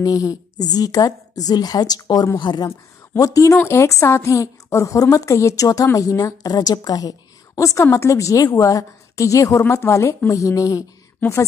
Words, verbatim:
हैं, ज़ीक़त, ज़ुल्हज और मुहर्रम। वो तीनों एक साथ हैं और हुर्मत का ये चौथा महीना रजब का है। उसका मतलब ये हुआ कि ये हुर्मत वाले महीने हैं।